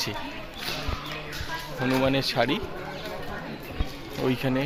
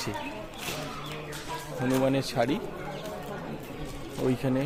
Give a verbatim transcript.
হনুমানের শাড়ি ওইখানে